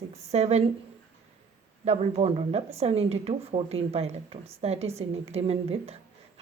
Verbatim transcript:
Six seven double bond ഉണ്ട്. അപ്പോൾ seven into two fourteen pi electrons. That is in agreement with